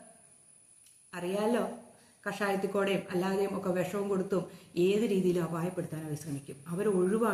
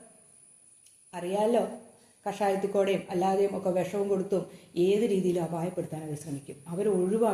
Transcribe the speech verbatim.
അറിയാലോ, കഷായത്തിക്കൂടെയും അല്ലാതെയും ഒക്കെ വിഷവും കൊടുത്തും ഏത് രീതിയിലും അപായപ്പെടുത്താൻ അവർ ശ്രമിക്കും. അവർ ഒഴിവാക്കും.